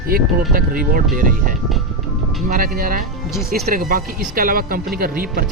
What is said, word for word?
एक करोड़ तक रिवॉर्ड दे रही है। मारा क्या जा रहा है जी। इस तरह के बाकी इसके अलावा कंपनी का रीपर्चेज